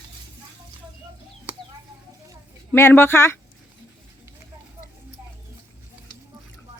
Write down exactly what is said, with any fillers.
แม่นบ่คะ